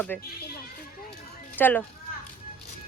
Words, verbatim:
হবে। চলো